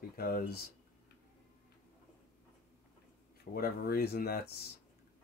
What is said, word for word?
because for whatever reason that's